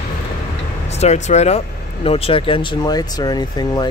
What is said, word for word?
Starts right up. No check engine lights or anything like